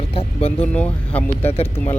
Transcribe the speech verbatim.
अर्थात बंधूंनो, हा मुद्दा तर तुम्हाला